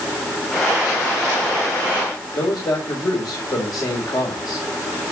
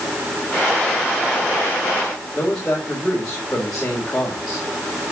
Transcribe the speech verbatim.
So was Doctor Bruce from the same cause.